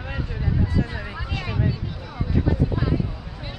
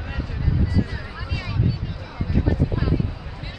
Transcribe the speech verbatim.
Vergine,